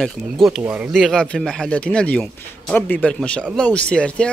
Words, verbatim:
القطوار اللي غاب في محلاتنا اليوم ربي يبارك ما شاء الله، والسعر تاعو